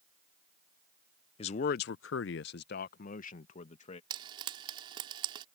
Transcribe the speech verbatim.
His words were courteous as Doc motioned toward the trail.